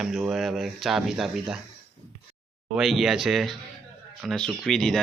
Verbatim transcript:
એમ જોવે હવે ચા પીતા પીતા ધોવાઈ ગયા છે અને સૂકવી દીધા